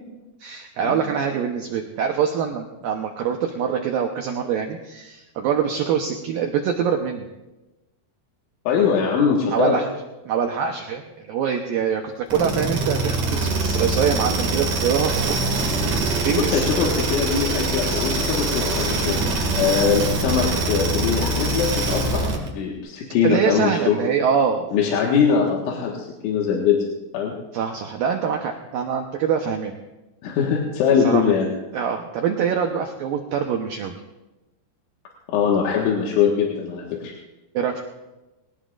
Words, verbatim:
يعني اقول لك انا حاجه بالنسبه لي، انت عارف اصلا لما قررت في مره كده او كذا مره يعني اجرب الشوكه والسكينه، البيتزا تبرد مني ايوه يا عم في ما فرق. بلحقش ما بلحقش فاهم اللي هو يت- يا كنت اكلها فاهم انت سلايصايه معلم كده تديها بص بيجي. الشوكه والسكينه دي من اي الشوكه والسكينه آه، السمك بيبقى كده بتتقطع اللي بالسكينه هي فاهم، مش سهله اللي هي اه مش عجينه اقطعها بالسكينه زي البيتزا فاهم. صح صح، ده انت معاك حق، ده انا انت كده فاهمين سهل الدنيا الصراحه. يعني. اه طب انت ايه رايك بقى في جو الطرب والمشاوي؟ اه انا بحب المشويات جدا على فكره. ايه رايك